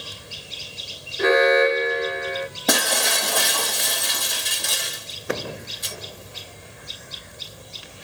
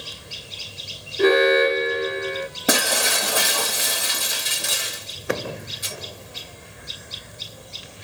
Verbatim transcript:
(no speech)